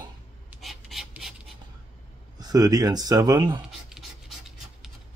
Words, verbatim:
thirty and seven,